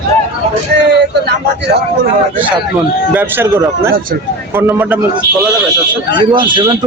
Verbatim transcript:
সাত মন ব্যবসার গরু আপনার ফোন নম্বরটা বলা যাবে জিরো ওয়ান সেভেন টু